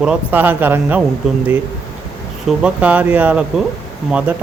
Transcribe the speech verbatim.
ప్రోత్సాహకరంగా ఉంటుంది. శుభకార్యాలకు మొదట